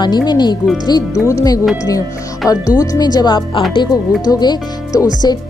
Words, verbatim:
पानी में नहीं गूँथ रही, दूध में गूँथ रही हूँ। और दूध में जब आप आटे को गूँथोगे तो उससे